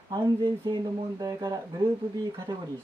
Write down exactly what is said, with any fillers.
安全性の問題からグループ ビー カテゴリー